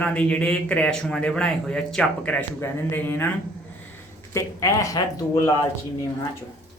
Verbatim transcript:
ਦੇ ਜਿਹੜੇ ਕਰੈਸ਼ੂਆਂ ਦੇ ਬਣਾਏ ਹੋਏ ਆ, ਚੱਪ ਕਰੈਸ਼ੂ ਕਹਿ ਦਿੰਦੇ ਨੇ ਇਹਨਾਂ ਨੂੰ। ਤੇ ਇਹ ਹੈ ਦੋ ਲਾਲ ਚੀਨੇ ਉਹਨਾਂ ਚੋਂ।